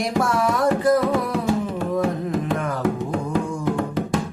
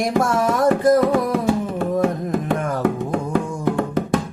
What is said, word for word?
మార్గం